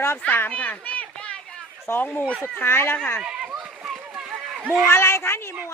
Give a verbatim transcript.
รอบสามค่ะสองหมู่สุดท้ายแล้วค่ะหมู่อะไรคะนี่หมู่